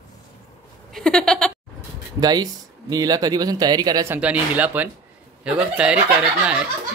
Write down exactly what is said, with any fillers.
Guys मी हिला कधीपासून तयारी करायला सांगतो आणि हिला पण हे बघ तयारी करत नाही.